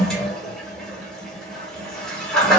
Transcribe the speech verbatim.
(no speech)